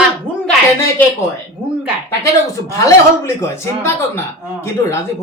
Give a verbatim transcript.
গুণ গায় তেনেকে কয় গুণ গায় তাকে ভালে হ'ল বুলি কয় চিন্তা কৰক না কিন্তু ৰাজীৱ